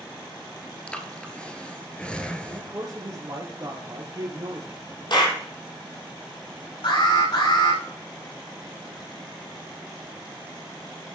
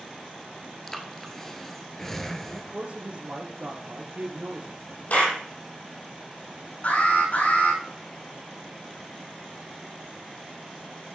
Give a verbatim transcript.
course of his life, Doc, he ignored it.